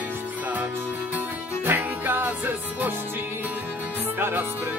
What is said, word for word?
stać. Pęka ze złości stara sprężyna.